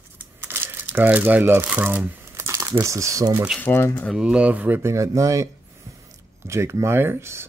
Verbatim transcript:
Guys, I love chrome. This is so much fun. I love ripping at night. Jake Myers.